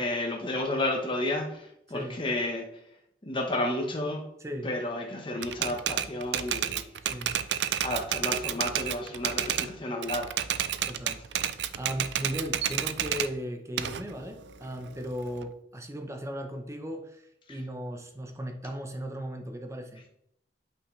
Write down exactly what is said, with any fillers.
Eh, lo podríamos hablar otro día porque sí. da para mucho, sí. pero hay que hacer mucha adaptación y sí. adaptarlo al formato que va a ser una representación hablada. Um, Miguel, tengo que, que irme, ¿vale? Um, pero ha sido un placer hablar contigo y nos, nos conectamos en otro momento. ¿Qué te parece?